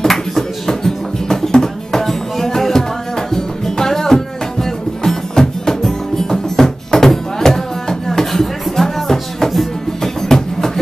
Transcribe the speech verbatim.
(no speech)